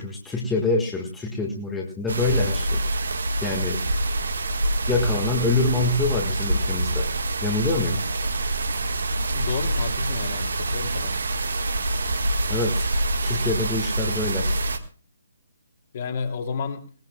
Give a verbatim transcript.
Biz Türkiye'de yaşıyoruz. Türkiye Cumhuriyeti'nde böyle her şey. Yani yakalanan ölür mantığı var bizim ülkemizde. Yanılıyor muyum? Doğru, haklısın yani. Evet. Türkiye'de bu işler böyle. Yani o zaman